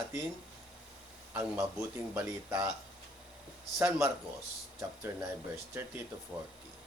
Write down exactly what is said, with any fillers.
Atin ang mabuting balita, San Marcos chapter nine verse thirty to forty.